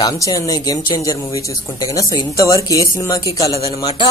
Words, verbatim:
Ram Charan game changer movie చూసుకుంటే కనుక so ఇంతవరకు ఏ సినిమాకి కలదనమాట